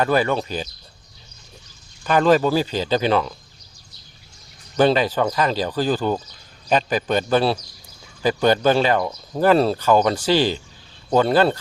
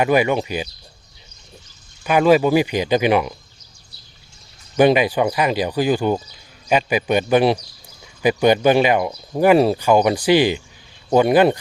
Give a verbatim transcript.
ด้วยลงเพจถ้ารวยบ่มีเพจเด้อพี่น้องเบิ่งได้ช่องทางเดียวคือ YouTube แอดไปเปิดเบิ่งไปเปิดเบิ่งแล้วเงินเข้าบัญชีโอนเงิน